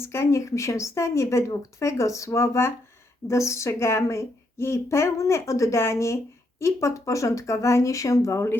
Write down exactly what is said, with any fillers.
Niech mi się stanie według Twego słowa, dostrzegamy jej pełne oddanie i podporządkowanie się woli